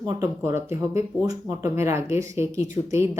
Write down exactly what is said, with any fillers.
Post-mortem করাতে হবে। পোস্টমর্টমের আগে সে কিছুতেই